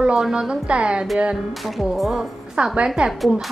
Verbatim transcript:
รอนอนตั้งแต่เดือนโอ้โหสั่งไปตั้งแต่กุมภา